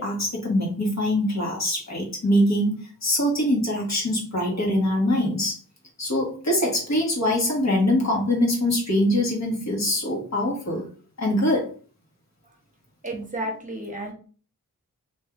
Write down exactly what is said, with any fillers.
acts like a magnifying glass, right? Making certain interactions brighter in our minds. So, this explains why some random compliments from strangers even feel so powerful and good. Exactly. And